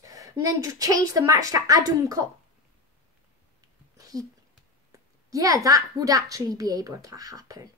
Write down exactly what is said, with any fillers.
And then just change the match to Adam Cole. He, yeah, that would actually be able to happen.